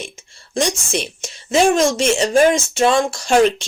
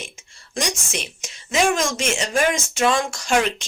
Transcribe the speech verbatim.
Let's see. There will be a very strong hurricane.